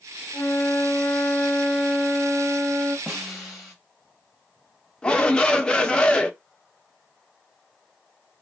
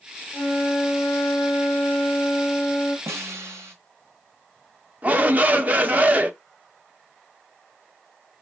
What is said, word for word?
Un, dos, tres, ¡eh!